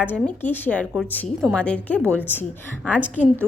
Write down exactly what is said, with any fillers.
আজ আমি কি শেয়ার করছি তোমাদেরকে বলছি। আজ কিন্তু